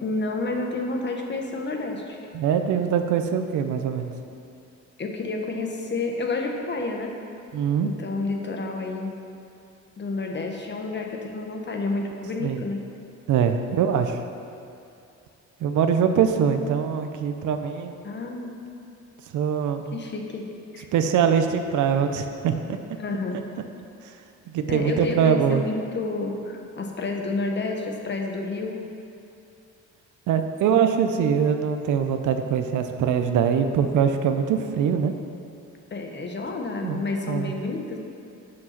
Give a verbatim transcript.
Não, mas eu tenho vontade de conhecer o Nordeste. É, tem vontade de conhecer o quê, mais ou menos? Eu queria conhecer. Eu gosto de praia, né? Hum. Então o litoral aí do Nordeste é um lugar que eu tenho vontade, é muito bonito, né? É, eu acho. Eu moro em João Pessoa, então aqui pra mim. Ah, sou que chique. Especialista em praia. Uhum. Aqui tem é, muita praia boa. Eu muito as praias do Nordeste, as praias do Rio. É, eu acho assim, eu não tenho vontade de conhecer as praias daí, porque eu acho que é muito frio, né? É, é gelada, mas são bem bonitas.